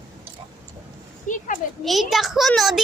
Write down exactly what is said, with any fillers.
এই দেখো নদী।